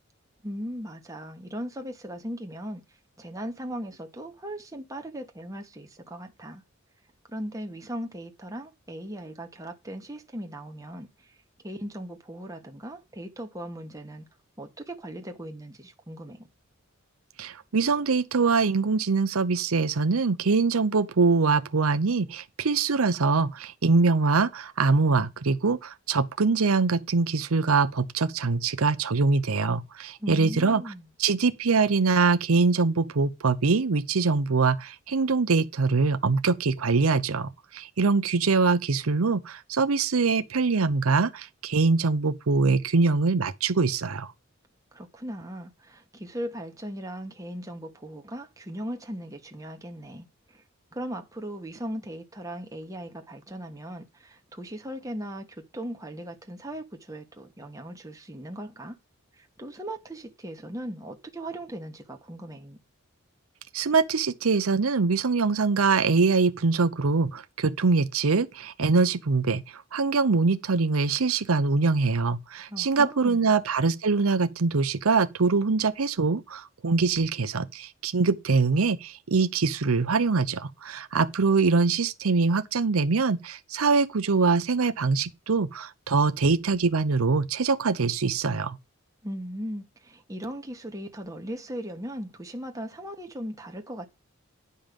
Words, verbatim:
음, 맞아. 이런 서비스가 생기면 재난 상황에서도 훨씬 빠르게 대응할 수 있을 것 같아. 그런데 위성 데이터랑 에이아이가 결합된 시스템이 나오면 개인정보 보호라든가 데이터 보안 문제는 어떻게 관리되고 있는지 궁금해. 위성 데이터와 인공지능 서비스에서는 개인정보 보호와 보안이 필수라서 익명화, 암호화, 그리고 접근 제한 같은 기술과 법적 장치가 적용이 돼요. 예를 들어 음, 지디피알이나 개인정보보호법이 위치 정보와 행동 데이터를 엄격히 관리하죠. 이런 규제와 기술로 서비스의 편리함과 개인정보 보호의 균형을 맞추고 있어요. 그렇구나. 기술 발전이랑 개인정보 보호가 균형을 찾는 게 중요하겠네. 그럼 앞으로 위성 데이터랑 에이아이가 발전하면 도시 설계나 교통 관리 같은 사회 구조에도 영향을 줄 수 있는 걸까? 또 스마트 시티에서는 어떻게 활용되는지가 궁금해. 스마트 시티에서는 위성 영상과 에이아이 분석으로 교통 예측, 에너지 분배, 환경 모니터링을 실시간 운영해요. 어허. 싱가포르나 바르셀로나 같은 도시가 도로 혼잡 해소, 공기질 개선, 긴급 대응에 이 기술을 활용하죠. 앞으로 이런 시스템이 확장되면 사회 구조와 생활 방식도 더 데이터 기반으로 최적화될 수 있어요. 음, 이런 기술이 더 널리 쓰이려면 도시마다 상황이 좀 다를 것 같아.